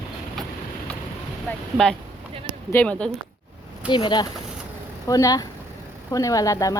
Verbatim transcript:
By. જય માતાજી. જય મેરા હોના હોને વાલા દામા